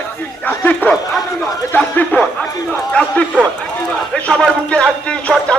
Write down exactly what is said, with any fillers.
এই সবার মুখে আজকে